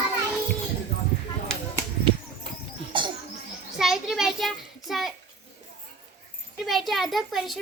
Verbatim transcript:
सावित्रीबाईच्या सावित्रीबाईच्या अथक परिश्रम